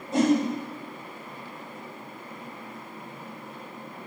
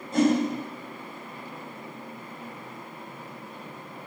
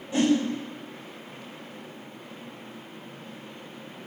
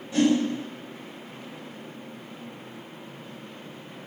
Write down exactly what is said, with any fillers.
(no speech)